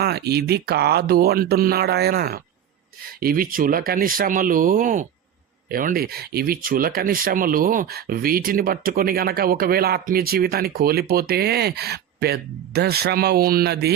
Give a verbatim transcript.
ఇది కాదు అంటున్నాడు ఆయన. ఇవి చులకని శ్రమలు. ఏమండి, ఇవి చులకని శ్రమలు. వీటిని పట్టుకొని గనక ఒకవేళ ఆత్మీయ జీవితాన్ని కోల్పోతే పెద్ద శ్రమ ఉన్నది.